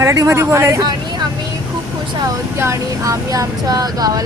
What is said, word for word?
मराठीमध्ये बोलायचं. आणि आम्ही खूप खुश आहोत की आणि आम्ही आमच्या गावाला